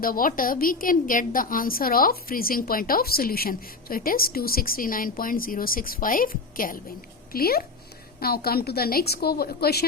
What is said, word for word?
the water, we can get the answer of freezing point of solution. So it is two sixty-nine point zero six five Kelvin. Clear? Now come to the next question.